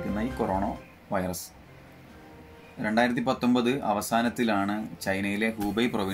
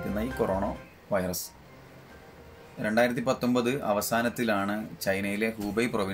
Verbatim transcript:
ഈ corona virus രണ്ടായിരത്തി പത്തൊമ്പത് അവസാനത്തിലാണ് ചൈനയിലെ ഹൂബൈ പ്രൊവിൻസ്